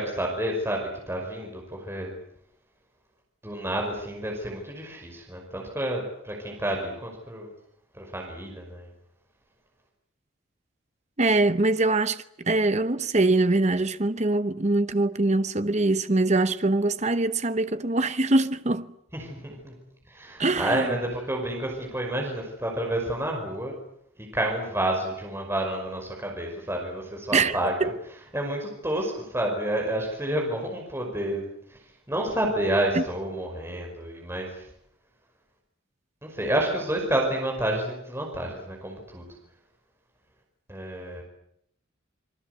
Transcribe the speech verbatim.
saber, sabe, que tá vindo, porque do nada assim deve ser muito difícil, né? Tanto pra, pra quem tá ali quanto pro, pra família, né? É, mas eu acho que, é, eu não sei, na verdade, acho que eu não tenho muito uma opinião sobre isso, mas eu acho que eu não gostaria de saber que eu tô morrendo, não. Ai, mas é porque eu brinco assim, pô, imagina, você tá atravessando a rua e cai um vaso de uma varanda na sua cabeça, sabe? E você só apaga. É muito tosco, sabe? É- Acho que seria bom poder não saber, ah, estou morrendo, e mas não sei. Eu acho que os dois casos têm vantagens e desvantagens, né? Como tudo. É,